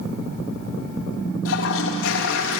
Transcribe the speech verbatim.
(no speech)